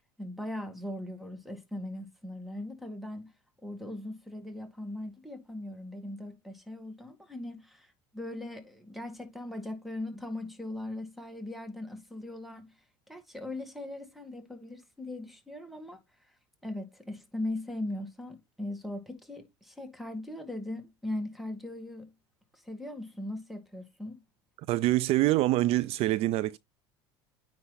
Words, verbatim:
Yani bayağı zorluyoruz esnemenin sınırlarını. Tabii ben orada uzun süredir yapanlar gibi yapamıyorum. Benim dört beş ay oldu ama hani böyle gerçekten bacaklarını tam açıyorlar vesaire, bir yerden asılıyorlar. Gerçi öyle şeyleri sen de yapabilirsin diye düşünüyorum ama evet, esnemeyi sevmiyorsan e, zor. Peki şey, kardiyo dedin. Yani kardiyoyu seviyor musun? Nasıl yapıyorsun? Kardiyoyu seviyorum ama önce söylediğin hareket